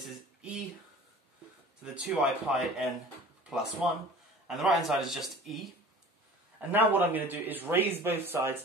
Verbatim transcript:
this is e to the two i pi n plus one, and the right hand side is just e. And now what I'm going to do is raise both sides